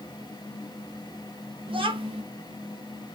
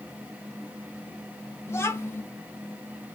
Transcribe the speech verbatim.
Yes.